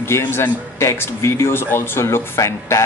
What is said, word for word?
games and text, videos also look fantastic.